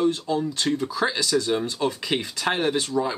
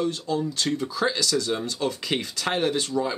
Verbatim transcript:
goes on to the criticisms of Keith Taylor, this right